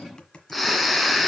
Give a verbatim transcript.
(no speech)